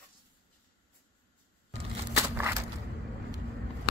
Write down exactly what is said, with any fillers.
(no speech)